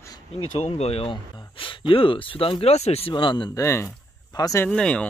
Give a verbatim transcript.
이게 좋은 거예요. 이 수단 그라스를 씹어놨는데 파쇄했네요.